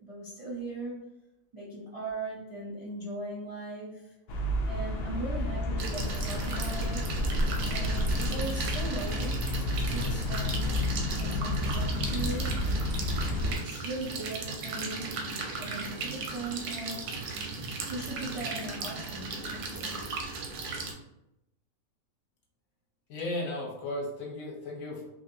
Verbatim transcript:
but we're still here making art and enjoying life. And I'm really happy that we're talking about it. And it's always so lovely to spend some time talking to you. It's really good for me. And it's really fun. And we should be better more often. Yeah, no, of course. Thank you, thank you